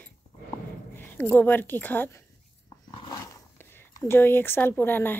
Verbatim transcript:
गोबर की खाद जो एक साल पुराना है।